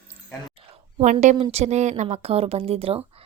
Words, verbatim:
One day ಮುಂಚೆನೇ ನಮ್ಮ ಅಕ್ಕ ಅವರು ಬಂದಿದ್ದರು.